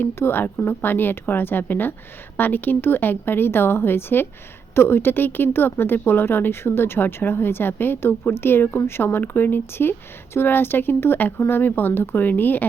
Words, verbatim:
কিন্তু আর কোনো পানি অ্যাড করা যাবে না। পানি কিন্তু একবারেই দেওয়া হয়েছে, তো ওইটাতেই কিন্তু আপনাদের পোলাওটা অনেক সুন্দর ঝরঝরা হয়ে যাবে। তো উপর দিয়ে এরকম সমান করে নিচ্ছি। চুলার আঁচটা কিন্তু এখনও আমি বন্ধ করিনি।